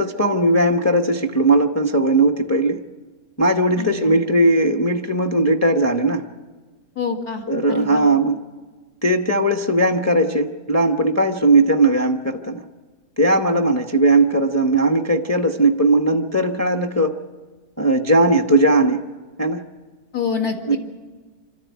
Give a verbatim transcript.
तसंच पाहून मी व्यायाम करायचं शिकलो. मला पण सवय नव्हती पहिले. माझे वडील तसे अच्छा. मिलिटरी मिलिटरीमधून रिटायर झाले ना. हो का? तर अरे वाह! हां, मग ते त्यावेळेस व्यायाम करायचे. लहानपणी पाहायचो मी त्यांना व्यायाम करताना. ते आम्हाला म्हणायचे, "व्यायाम करायचा." आम्ही काही केलंच नाही. पण मग नंतर कळालं की अ, जान है तो जान है. है ना? हो, नक्कीच.